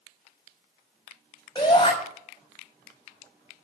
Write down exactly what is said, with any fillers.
(no speech)